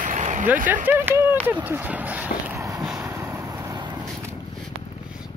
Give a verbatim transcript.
चल चल चल चल चल